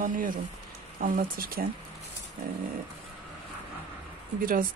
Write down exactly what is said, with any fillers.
anlıyorum anlatırken. Ee, biraz